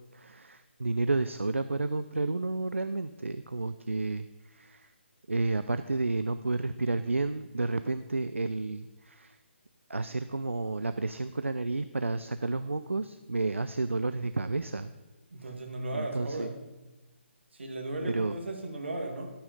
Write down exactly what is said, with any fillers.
dinero de sobra para comprar uno realmente. Como que eh, aparte de no poder respirar bien, de repente el hacer como la presión con la nariz para sacar los mocos me hace dolores de cabeza. Entonces no lo hagas Entonces, ahora. Si le duele cuando pero hace eso, no lo haga, ¿no?